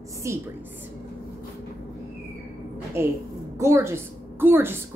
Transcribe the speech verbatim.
Sea breeze. A gorgeous, gorgeous